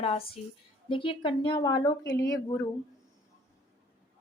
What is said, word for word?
राशि देखिए कन्या वालों के लिए गुरु